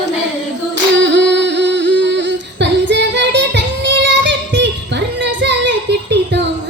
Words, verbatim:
പഞ്ചവടി തന്നിലതെത്തി പർണശാല കിട്ടി തോമ